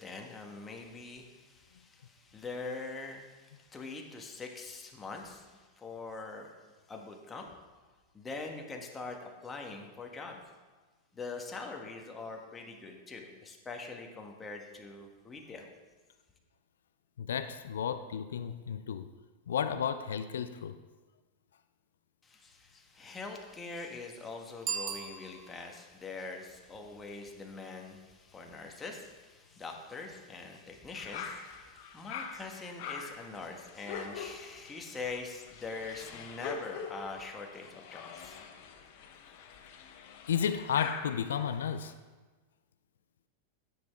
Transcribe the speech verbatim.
Then um, maybe there three to six months for a boot camp. Then you can start applying for jobs. The salaries are pretty good too, especially compared to retail. That's worth looking into. What about healthcare through? Healthcare is also growing really fast. There's always demand for nurses, doctors, and technicians. My cousin is a nurse and she says there's never a shortage of jobs. Is it hard to become a nurse?